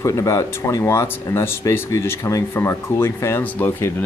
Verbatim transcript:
putting about twenty watts, and that's basically just coming from our cooling fans located